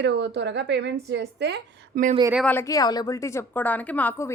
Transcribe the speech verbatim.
మీరు త్వరగా పేమెంట్స్ చేస్తే మేము వేరే వాళ్ళకి అవైలబిలిటీ చెప్పుకోవడానికి మాకు